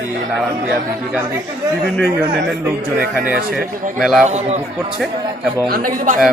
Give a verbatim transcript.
নারায়ণবিয়া বিবিকান্দি বিভিন্ন ইউনিয়নের লোকজন এখানে এসে মেলা উপভোগ করছে এবং